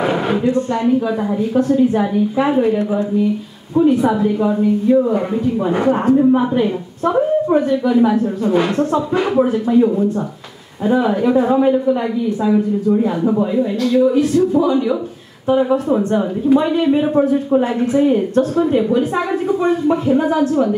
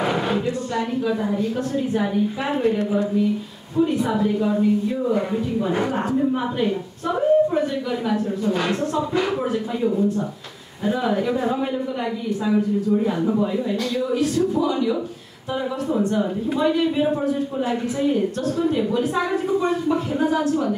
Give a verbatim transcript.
भिडियोको planning गर्दाखेरि कसरी जाने, कहाँ गएर गर्ने, कुन हिसाबले गर्ने, यो मिटिङ भनेको हामीले मात्रै होइन, सबैले प्रोजेक्ट गर्ने मान्छेहरूसँग हुन्छ, सबैको प्रोजेक्टमा यो हुन्छ। र एउटा रमाइलोको लागि सागरजीले जोडिहाल्नु भयो होइन, यो इस्यु फन हो। तर कस्तो हुन्छ भनेदेखि मैले मेरो प्रोजेक्टको लागि चाहिँ जसको नि भोलि सागरजीको प्रोजेक्ट म खेल्न जान्छु भने